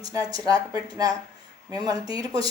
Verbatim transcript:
చిరాకు పెట్టినా మిమ్మల్ని తీరుకొచ్చి